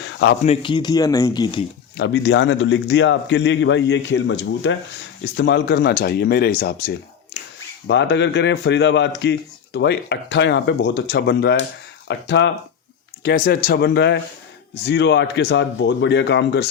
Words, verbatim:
आपने की थी या नहीं की थी, अभी ध्यान है तो लिख दिया आपके लिए कि भाई ये खेल मजबूत है, इस्तेमाल करना चाहिए मेरे हिसाब से। बात अगर करें फरीदाबाद की तो भाई अट्ठा यहाँ पे बहुत अच्छा बन रहा है। अट्ठा कैसे अच्छा बन रहा है, ज़ीरो आठ के साथ बहुत बढ़िया काम कर